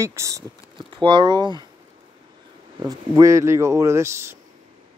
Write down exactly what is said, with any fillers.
The Poirot have weirdly got all of this